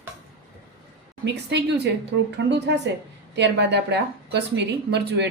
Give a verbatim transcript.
mix થઈ ગયું છે, થોડુંક ઠંડુ થશે ત્યારબાદ આપણે આ કશ્મીરી મરચું એડ